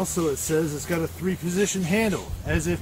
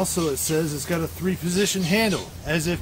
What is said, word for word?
Also, it says it's got a three-position handle, as if